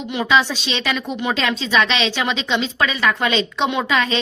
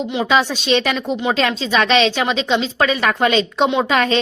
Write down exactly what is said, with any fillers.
खूप मोठा असं शेत आणि खूप मोठी आमची जागा आहे, याच्यामध्ये कमीच पडेल दाखवायला, इतकं मोठं आहे.